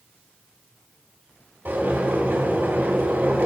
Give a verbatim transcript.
(no speech)